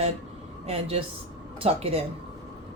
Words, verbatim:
and just tuck it in.